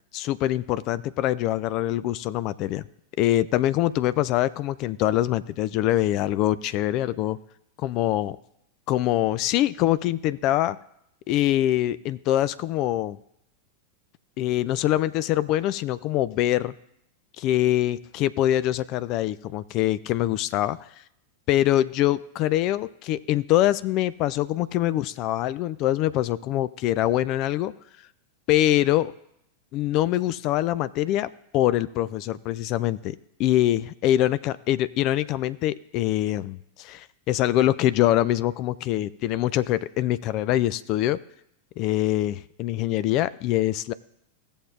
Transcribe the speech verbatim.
Súper importante para yo agarrar el gusto a una materia. Eh, también como tú me pasaba, como que en todas las materias yo le veía algo chévere, algo como, como, sí, como que intentaba eh, en todas como eh, no solamente ser bueno, sino como ver qué, qué podía yo sacar de ahí, como que, qué me gustaba. Pero yo creo que en todas me pasó como que me gustaba algo, en todas me pasó como que era bueno en algo, pero no me gustaba la materia por el profesor precisamente. Y e irónica- ir- irónicamente eh, es algo lo que yo ahora mismo como que tiene mucho que ver en mi carrera y estudio eh, en ingeniería y es la,